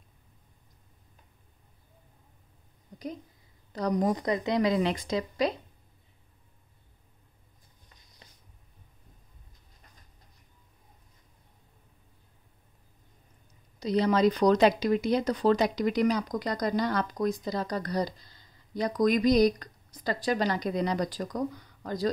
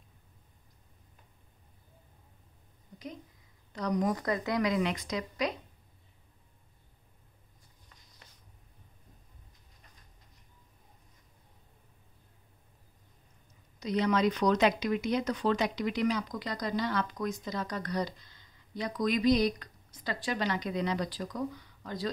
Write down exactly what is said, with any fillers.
Okay, तो अब move करते हैं मेरे नेक्स्ट स्टेप पे। तो ये हमारी फोर्थ एक्टिविटी है। तो फोर्थ एक्टिविटी में आपको क्या करना है, आपको इस तरह का घर या कोई भी एक स्ट्रक्चर बना के देना है बच्चों को, और जो